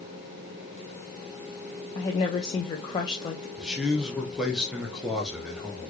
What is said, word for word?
I had never seen her crushed like that. The shoes were placed in a closet at home.